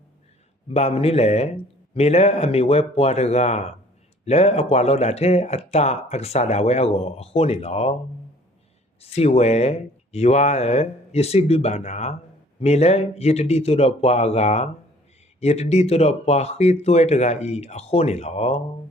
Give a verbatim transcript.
ဘာမနီလေမေလဲအမီဝဲပွားတကလဲအကွာလို့တာတဲ့အတအကစားတာဝဲအကောအခုနေလောစီဝဲရွာရစိပိဘာနာမေလဲရတတိတို့တော့ပွားကရတတိတို့တော့ပွားခိသွဲတကဤအခုနေလော